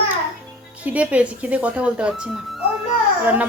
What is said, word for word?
খিদে পেয়েছি, খিদে কথা বলতে পারছি না। রান্না